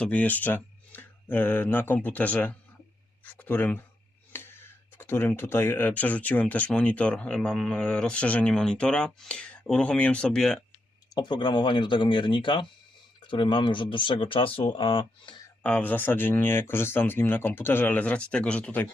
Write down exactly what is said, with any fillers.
sobie jeszcze na komputerze, w którym, w którym tutaj przerzuciłem też monitor, mam rozszerzenie monitora. Uruchomiłem sobie oprogramowanie do tego miernika, który mam już od dłuższego czasu, a, a w zasadzie nie korzystam z nim na komputerze, ale z racji tego, że tutaj